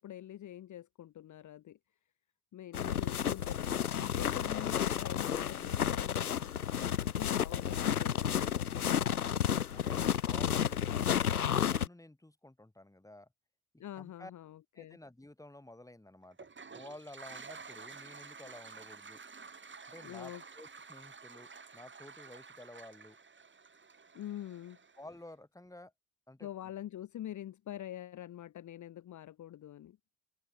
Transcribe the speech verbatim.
అప్పుడెళ్లి చేయించేసుకుంటున్నారది. మెయిన్‌గా చూసుకుంటే నన్ను నేను చూసుకుంటుంటాను గదా! ఈ కంపేర్ ఆహాహా! ఓకే. అనేది నా జీవితంలో మొదలైందనమాట. వాళ్ళు అలా ఉన్నప్పుడు నేనెందుకు అలా ఉండకూడదు? అంటే నా ఓకే. తోటి స్నేహితులు, నా తోటి వయసు గలవాళ్ళు హ్మ్. వాళ్ళు ఓ రకంగా అంటే సో, వాళ్ళని చూసి మీరు ఇన్‌స్పైర్ అయ్యారన్నమాట. నేనెందుకు మారకూడదు అని.